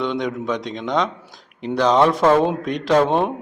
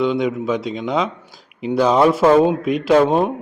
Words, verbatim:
இது வந்து எப்படின்னு பார்த்தீங்கன்னா, இந்த ஆல்ஃபாவும் பீட்டாவும்